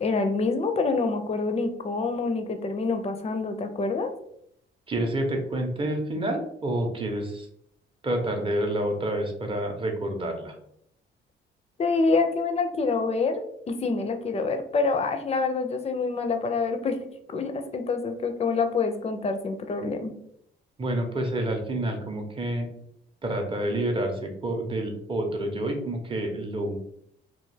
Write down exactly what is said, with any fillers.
Era el mismo, pero no me acuerdo ni cómo, ni qué terminó pasando, ¿te acuerdas? ¿Quieres que te cuente el final o quieres tratar de verla otra vez para recordarla? Te diría que me la quiero ver, y sí me la quiero ver, pero ay, la verdad yo soy muy mala para ver películas, entonces creo que me la puedes contar sin problema. Bueno, pues él al final como que trata de liberarse co- del otro yo y como que lo